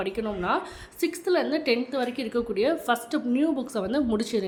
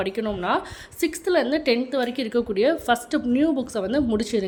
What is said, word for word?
படிக்கணும்னா சிக்ஸ்த்துலேருந்து டென்த்து வரைக்கும் இருக்கக்கூடிய ஃபஸ்ட்டு நியூ புக்ஸை வந்து முடிச்சிருங்க.